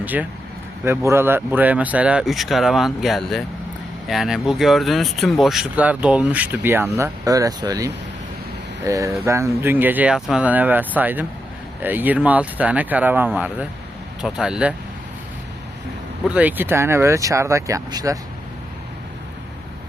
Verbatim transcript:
ve buralar, buraya mesela üç karavan geldi. Yani bu gördüğünüz tüm boşluklar dolmuştu bir anda, öyle söyleyeyim. Ee, ben dün gece yatmadan evvel saydım, ee, yirmi altı tane karavan vardı totalde. Burada iki tane böyle çardak yapmışlar.